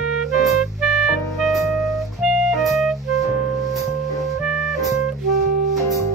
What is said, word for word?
(no speech)